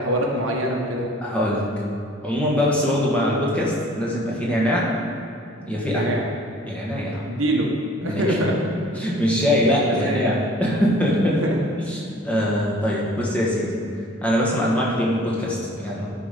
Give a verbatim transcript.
حوارات معيّنة وكده؟ هاقول لك، عمومًا بقى بس برضه مع البودكاست لازم يبقى في نعناع، يا في قهوة، يا نعناع يا قهوة. ادّي له. مش شاي لأ، نعناع. آآ طيب بُص يا سيدي، أنا باسمع أنواع كتير من البودكاست يعني